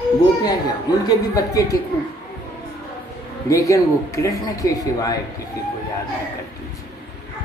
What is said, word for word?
गोपियाँ जाए, उनके भी बच्चे थे खूब, लेकिन वो कृष्ण के सिवाय किसी को याद नहीं करती थी।